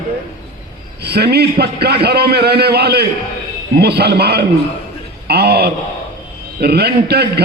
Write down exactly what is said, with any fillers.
semi पक्का घरों में रहने वाले मुसलमान और रेंटेड